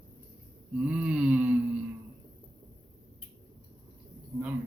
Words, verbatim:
Mmm. Yummy.